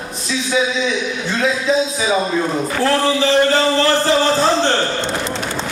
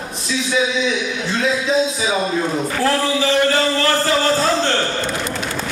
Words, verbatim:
Sizleri yürekten selamlıyoruz. Uğrunda ölen varsa vatandır.